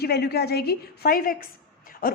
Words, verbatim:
की वैल्यू क्या आ जाएगी फाइव एक्स, और